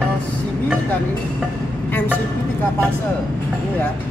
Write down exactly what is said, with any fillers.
C B dan ini M C B tiga fase ini ya.